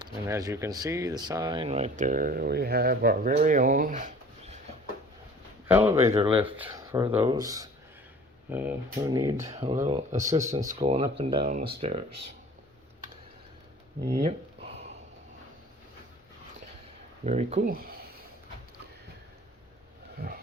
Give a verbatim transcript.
And as you can see, the sign right there, we have our very own elevator lift for those uh, who need a little assistance going up and down the stairs. Yep. Very cool.